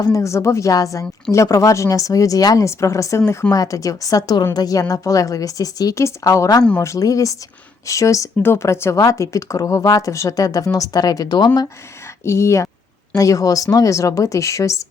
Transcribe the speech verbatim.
зобов'язань для впровадження в свою діяльність прогресивних методів. Сатурн дає наполегливість і стійкість, а Уран – можливість щось допрацювати, підкоригувати вже те давно старе відоме і на його основі зробити щось